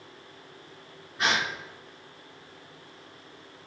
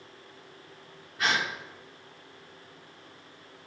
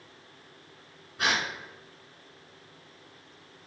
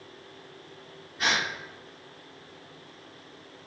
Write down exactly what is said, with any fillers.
(no speech)